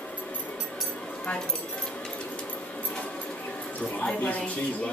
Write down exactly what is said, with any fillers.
Hi, baby. Hi, honey.